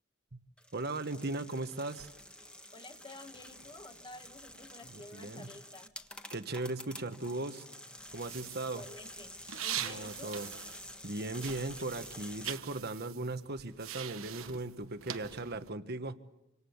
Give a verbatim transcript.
Hola Valentina, ¿cómo estás? Hola Esteban, bien y tú, otra vez nosotros por aquí en una Bien. charlita. Qué chévere escuchar tu voz. ¿Cómo has estado? Igualmente, muy ¿Cómo bien, va ¿y tú? todo? Bien, bien, por aquí recordando algunas cositas también de mi juventud que quería charlar contigo.